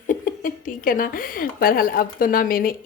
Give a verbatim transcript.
ठीक है ना। बहरहाल अब तो ना मैंने